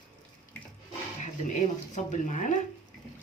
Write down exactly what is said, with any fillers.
لحد ما ايه ما تتصبل معانا